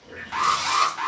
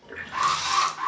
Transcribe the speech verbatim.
(no speech)